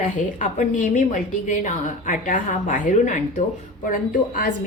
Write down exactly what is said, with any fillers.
आहे. आपण नेहमी मल्टीग्रेन आटा हा बाहेरून आणतो, परंतु आज